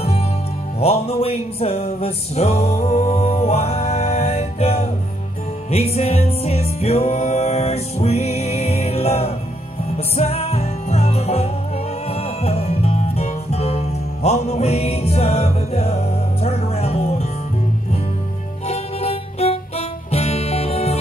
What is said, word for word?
on the wings of a snow white dove. He sends his pure sweet love, a sign from above, on the wings of a dove. Turn it around, boys.